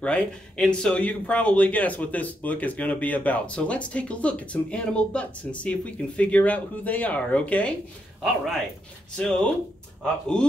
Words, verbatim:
right? And so you can probably guess what this book is going to be about. So let's take a look at some animal butts and see if we can figure out who they are, okay? All right. So, uh, ooh.